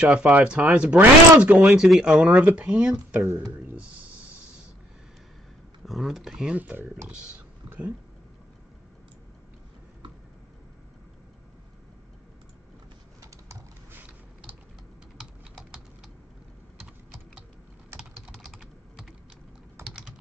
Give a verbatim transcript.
Shot five times. Browns going to the owner of the Panthers. Owner of the Panthers. Okay.